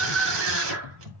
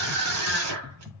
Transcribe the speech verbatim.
(no speech)